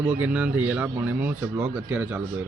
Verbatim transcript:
બહુ કે ના થઈ ગયેલા પણ એમાં હું છે બ્લોગ અત્યારે ચાલુ કર્યો